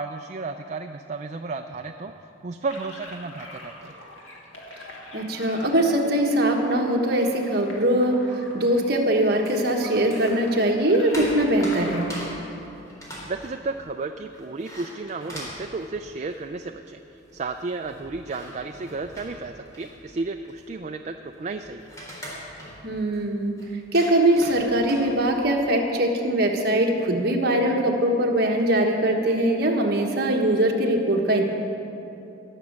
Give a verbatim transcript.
पारदर्शी और आधिकारिक दस्तावेजों पर आधारित हो, उस पर भरोसा करना बेहतर रहता है। अच्छा, अगर सच्चाई साफ ना हो तो ऐसी खबरों दोस्त या परिवार के साथ शेयर करना चाहिए या रुकना बेहतर है? वैसे जब तक खबर की पूरी पुष्टि ना हो ढंग से तो उसे शेयर करने से बचें। साथ ही अधूरी जानकारी से गलतफहमी फैल सकती है, इसीलिए पुष्टि होने तक रुकना ही सही है। हम्म, क्या कभी सरकारी विभाग या फैक्ट चेकिंग वेबसाइट खुद भी वायरल खबरों पर बयान जारी करते हैं या हमेशा यूजर की रिपोर्ट का